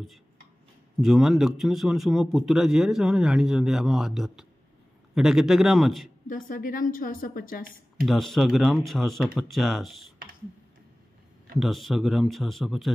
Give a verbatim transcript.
जो मैंने देखते से मो पुतुरा झील से जानी आम आदत एटा केते ग्राम अच्छे दस ग्राम छह सौ पचास दस ग्राम छह सौ पचास दस ग्राम छह सौ पचास